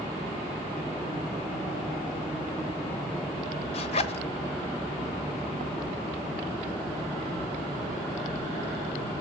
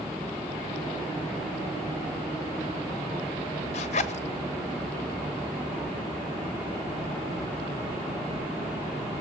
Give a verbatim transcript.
(no speech)